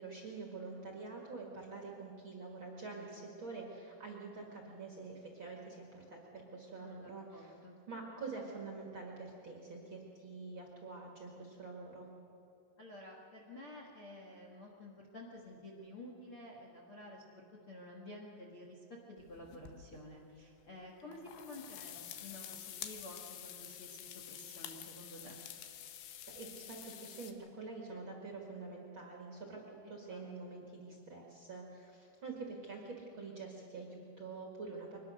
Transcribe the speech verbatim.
tirocinio e volontariato e parlare con chi lavora già nel settore aiuta a capire se effettivamente si è portati per questo lavoro. D'accordo. Ma cos'è fondamentale per te sentirti a tuo agio in questo lavoro? Allora, per me è molto importante sentirmi utile e lavorare soprattutto in un ambiente di rispetto e di collaborazione. Eh, come si può mantenere un clima positivo anche quando si è sotto pressione, secondo te? Il rispetto e il sostegno tra colleghi sono davvero fondamentali, È soprattutto se nei chiaro. momenti di stress, anche perché anche piccoli gesti di aiuto oppure una